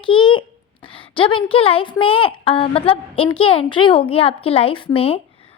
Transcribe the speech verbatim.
कि जब इनके लाइफ में आ, मतलब इनकी एंट्री होगी आपकी लाइफ में,